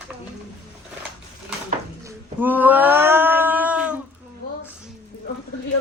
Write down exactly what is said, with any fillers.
Wow!